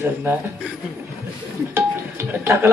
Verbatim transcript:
टाकला